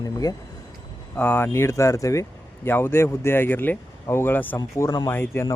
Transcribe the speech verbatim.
ನಿಮಗೆ ನೀಡ್ತಾ ಇರ್ತೀವಿ. ಯಾವುದೇ ಹುದ್ದೆ ಆಗಿರಲಿ ಅವುಗಳ ಸಂಪೂರ್ಣ ಮಾಹಿತಿಯನ್ನು